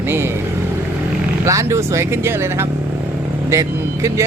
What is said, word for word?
นี่ร้านดูสวยขึ้นเยอะเลยนะครับเด่นขึ้นเยอะ